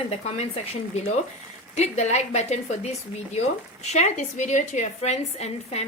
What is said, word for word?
in the comment section below. Click the like button for this video. Share this video to your friends and family.